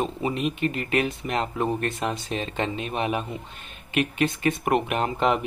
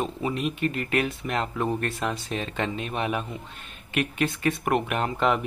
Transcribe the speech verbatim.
तो उन्हीं की डिटेल्स मैं आप लोगों के साथ शेयर करने वाला हूँ कि किस किस प्रोग्राम का